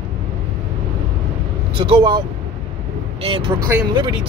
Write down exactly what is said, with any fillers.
to go out and proclaim liberty